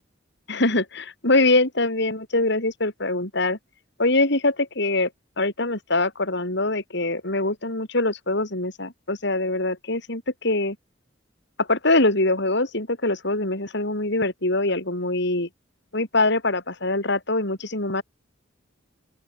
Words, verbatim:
Muy bien, también, muchas gracias por preguntar. Oye, fíjate que ahorita me estaba acordando de que me gustan mucho los juegos de mesa. O sea, de verdad que siento que, aparte de los videojuegos, siento que los juegos de mesa es algo muy divertido y algo muy, muy padre para pasar el rato y muchísimo más.